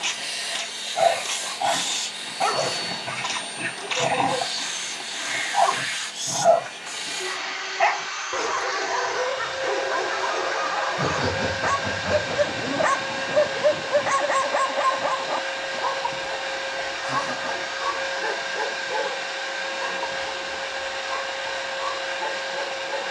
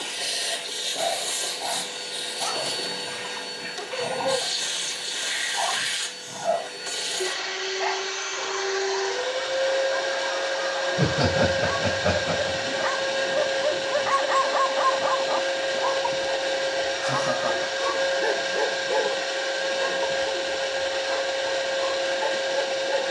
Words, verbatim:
(no speech)